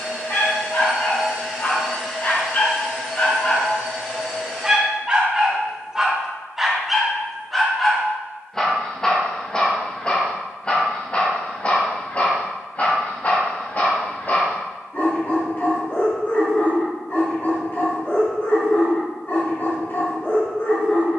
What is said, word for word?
(no speech)